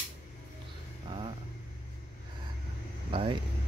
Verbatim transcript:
Đó. Đấy,